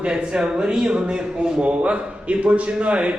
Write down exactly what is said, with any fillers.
знаходяться в рівних умовах і починають